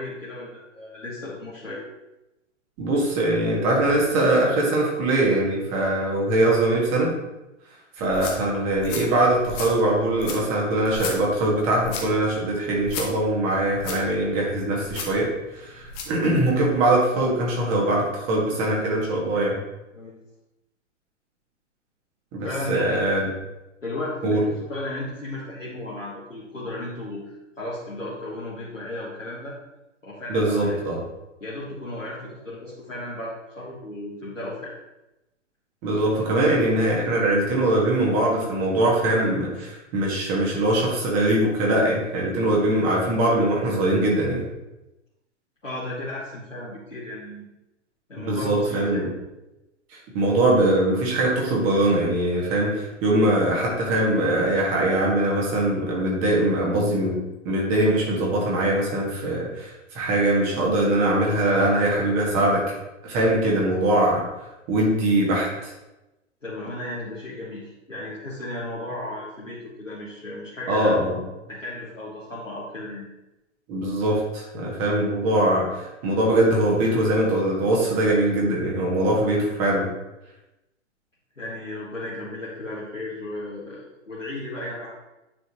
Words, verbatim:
كده ولا لسه الامور شويه؟ بص يعني انت عارف انا لسه اخر سنه في الكليه يعني ف وهي اصغر مني بسنه. ف فأنا يعني ايه بعد التخرج على طول مثلا اكون انا شغال بعد التخرج بتاعتي اكون انا شديت حيلي ان شاء الله ومعايا كمان يعني مجهز نفسي شويه. ممكن بعد التخرج كام شهر او بعد التخرج بسنه كده ان شاء الله يعني. كويس. بس فعلا يعني آه، في الوقت ده قول. تحسوا فعلا ان انتوا فيه مرتاحين وبقى عندكم القدره ان انتوا خلاص تبداوا تكونوا بيت وعيله والكلام ده. هو فعلا بقى بالظبط يعني اه. يا دوب تكونوا عرفتوا تاخدوا نفسكم فعلا بعد التخرج وتبداوا فعلا. بالظبط وكمان يعني ان احنا العيلتين قريبين من بعض في الموضوع فاهم. مش مش اللي هو شخص غريب وكده لا يعني احنا العيلتين قريبين عارفين بعض من واحنا صغيرين جدا يعني. اه ده كده احسن فعلا بكتير يعني. الموضوع بالظبط بسيط يعني. فاهم. الموضوع ب... مفيش حاجة بتخرج برانا يعني فاهم. يوم ما حتى فاهم آه، يا ح- يا عم أنا مثلا متضايق قصدي متضايق مش متظبطة معايا مثلا في في حاجة مش هقدر إن أنا أعملها أنا يا حبيبي هساعدك فاهم كده الموضوع ودي بحت. ده بامانه يعني ده شيء جميل يعني تحس ان الموضوع في بيته كده مش مش حاجه اه تكلف او تصنع او كده يعني. بالظبط فاهم الموضوع. الموضوع بجد هو بيته زي ما انت قلت الوصف ده جميل جدا يعني هو الموضوع في بيته فعلا. يعني ربنا يكملك كده على خير و... وادعي لي بقى يا معلم.